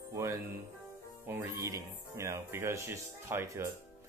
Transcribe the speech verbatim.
when when we're eating, you know, because she's tied to